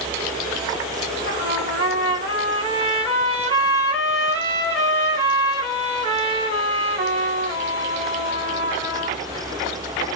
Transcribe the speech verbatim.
(no speech)